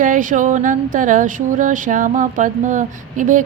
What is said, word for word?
जय शो नंतर शूर श्याम पद्म निभे